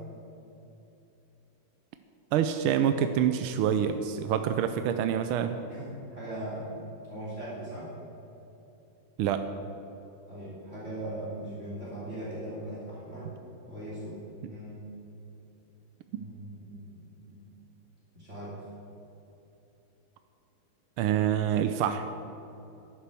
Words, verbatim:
قشة يعني ممكن تمشي شوية، بس فكر كده في فكرة تانية مثلا. حاجة. هو مش أكل صح؟ لا. طيب حاجة مش بينتفع بيها إلا لو كانت أحمر وهي سودا. مم. مم. مش عارف. آه الفحم.